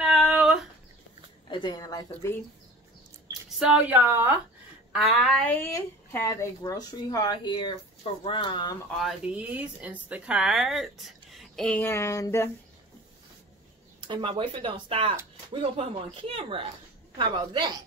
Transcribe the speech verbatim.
Hello, a day in the life of B. So y'all, I have a grocery haul here from Aldi's Instacart, and and my boyfriend don't stop. We're gonna put him on camera. How about that?